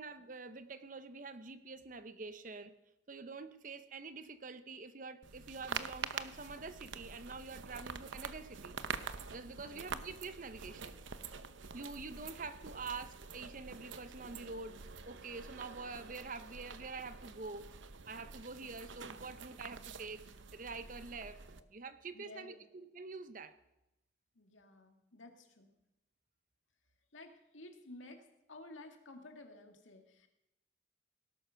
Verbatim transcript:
have, uh, with technology we have G P S navigation, so you don't face any difficulty if you are if you are belong from some other city and now you are traveling to another city, just because we have G P S navigation. You you don't have to ask each and every person on the road, okay, so now where, where have where, where I have to go, I have to go here, so what route I have to take, right or left. You have G P S Yeah, navigation, you can use that. yeah, that's true. Like it makes our life comfortable, I would say.